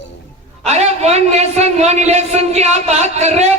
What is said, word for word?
अरे one nation one election की आप बात कर रहे हो,